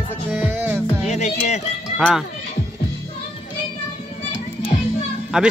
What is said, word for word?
ये देखिए हाँ